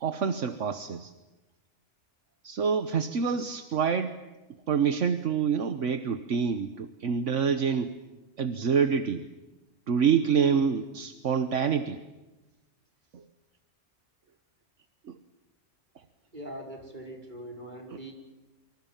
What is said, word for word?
often surpasses. So festivals provide permission to you know break routine, to indulge in absurdity, to reclaim spontaneity. Yeah, that's very true, you know, and the